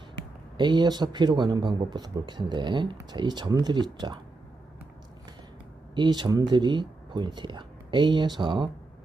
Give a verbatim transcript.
A에서 P로 가는 방법부터 볼 텐데, 자, 이 점들이 있죠. 이 점들이 포인트예요. A에서